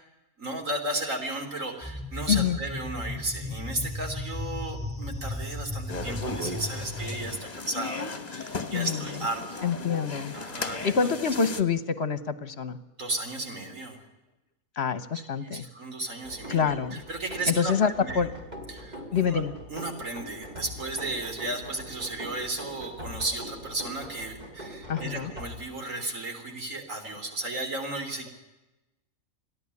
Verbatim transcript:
¿no? Da das el avión, pero no se Ujú. atreve uno a irse. Y en este caso, yo me tardé bastante tiempo en decir: "¿Sabes qué? Ya estoy cansado, ya estoy Mm, harto". entiendo. Ajá, ¿Y cuánto tiempo entonces estuviste con esta persona? dos años y medio. Ah, es Sí, sí bastante. fueron dos años y medio. Claro. Pero, ¿qué crees? Que uno Entonces, hasta aprende. por dime, dime. Uno aprende. Después de ya después de que sucedió eso, conocí otra persona que era Ajá. como el vivo reflejo y dije: "Adiós". O sea, ya ya uno dice